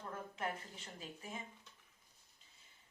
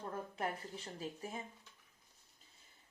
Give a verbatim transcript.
थोड़ा क्लैरिफिकेशन देखते हैं।